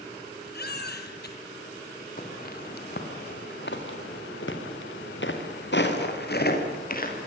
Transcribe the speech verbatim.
(no speech)